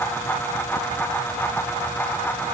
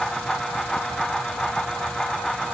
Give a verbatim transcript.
(no speech)